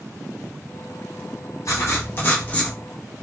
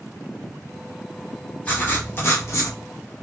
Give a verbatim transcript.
(no speech)